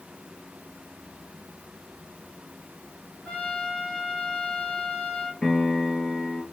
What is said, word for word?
(no speech)